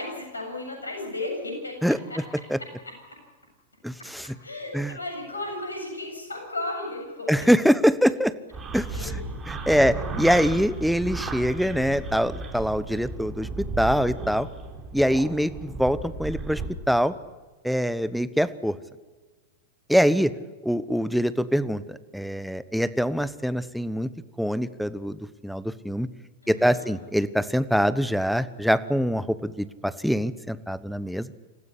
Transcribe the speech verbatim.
Aí vocês estavam indo atrás dele. Falei: "Corre, mas gente, socorre". Ele correndo. É, e aí ele chega, né, tá tá lá o diretor do hospital e tal, e aí meio que voltam com ele para o hospital, eh, meio que à força. E aí, o o diretor pergunta, eh, e até uma cena, assim, muito icônica do do final do filme, que tá assim, ele tá sentado já, já com a roupa dele de paciente, sentado na mesa